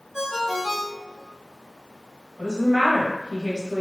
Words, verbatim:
What does it matter? He hastily